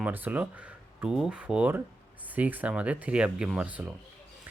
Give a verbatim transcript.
Gamers হলো two four six আমাদের three app gamers হলো।